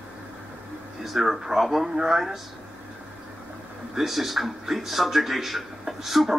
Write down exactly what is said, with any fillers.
Is there a problem, Your Highness? This is complete subjugation. Super